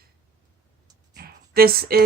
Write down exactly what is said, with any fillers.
This